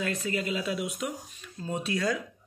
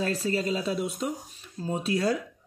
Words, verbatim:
side से क्या कहलाता है दोस्तों, मोतीहर